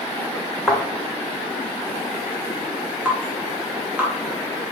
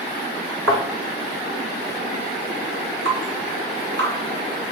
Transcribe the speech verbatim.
(no speech)